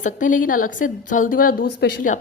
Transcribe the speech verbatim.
सकते हैं, लेकिन अलग से हल्दी वाला दूध स्पेशली